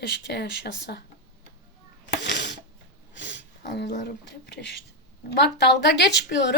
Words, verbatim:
Keşke yaşasa. Anılarım depreşti. Bak dalga geçmiyorum.